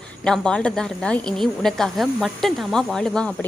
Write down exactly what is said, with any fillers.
நான் வாழ்றதா இருந்தால் இனி உனக்காக மட்டும்தாம்மா வாழுவேன் அப்படி